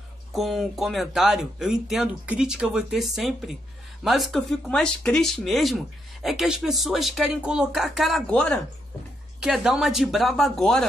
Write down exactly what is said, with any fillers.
com o comentário. Eu entendo, crítica eu vou ter sempre. Mas o que eu fico mais triste mesmo é que as pessoas querem colocar a cara agora. Quer dar uma de braba agora.